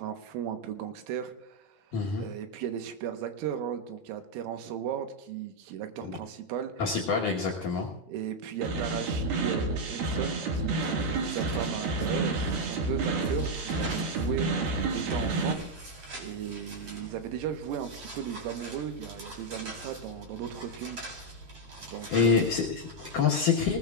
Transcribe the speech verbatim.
un fond un peu gangster. Mhm. Euh, et puis il y a des super acteurs, hein. Donc il y a Terrence Howard qui, qui est l'acteur principal. Principal, exactement. Et puis il y a Taraji euh, Henson qui, qui joue sa femme à l'intérieur. Ce sont deux acteurs qui ont joué déjà ensemble. Et ils avaient déjà joué un petit peu les amoureux il y a, il y a des années de ça dans dans d'autres films. Donc, euh, Et c'est- comment ça s'écrit?